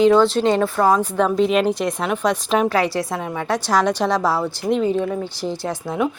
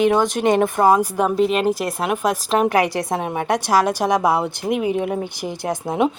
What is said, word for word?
ఈరోజు నేను ఫ్రాన్స్ దమ్ బిర్యానీ చేశాను. ఫస్ట్ టైం ట్రై చేశాను అనమాట. చాలా చాలా బాగా వచ్చింది. వీడియోలో మీకు షేర్ చేస్తున్నాను.